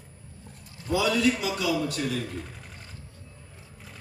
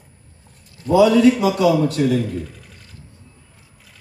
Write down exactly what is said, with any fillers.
Valilik makamı çelengi.